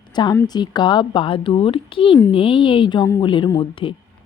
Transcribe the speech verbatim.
চামচিকা বাদুড় কি নেই এই জঙ্গলের মধ্যে।